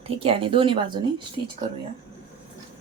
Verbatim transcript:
ठीक आहे, आणि दोन्ही बाजूनी स्टिच करूया.